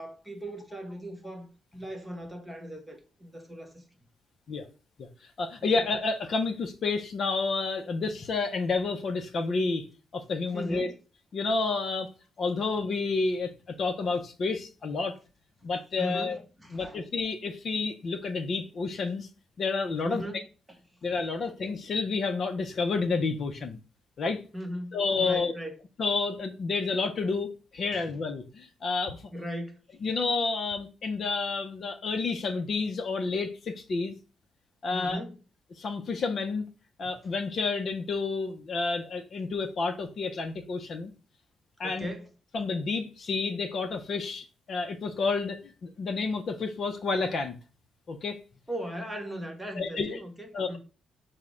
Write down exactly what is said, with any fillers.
uh, people would start looking for life on other planets as well in the solar system. Yeah, yeah, uh, yeah. Uh, uh, coming to space now, uh, this uh, endeavor for discovery of the human race. Mm-hmm. You know, uh, although we uh, talk about space a lot, but uh, Mm-hmm. but if we if we look at the deep oceans, there are a lot of Mm-hmm. things. There are a lot of things still we have not discovered in the deep ocean, right? Mm-hmm. Right, So right, so uh, there's a lot to do here as well. Uh, f- right. you know, um, in the, the early seventies or late sixties, uh, Mm-hmm. some fishermen uh, ventured into uh, into a part of the Atlantic Ocean, and Okay. from the deep sea they caught a fish. Uh, it was called, the name of the fish was coelacanth. Okay. Oh, I, I don't know that. That's interesting. Okay. Uh, Mm.